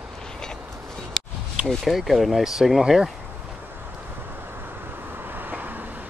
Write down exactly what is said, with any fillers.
Okay, got a nice signal here.